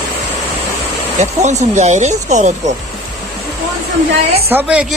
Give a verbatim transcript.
कौन समझाए रे इसको औरत को? कौन समझाए? सब एक